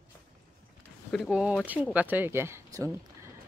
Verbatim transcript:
그리고 친구가 저에게 준